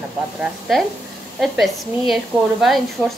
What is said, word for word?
պատրաստել։ Այդպես մի երկու օրվա ինչ որ